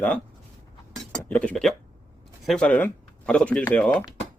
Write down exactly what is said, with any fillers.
자, 이렇게 준비할게요. 새우살은 다져서 준비해주세요.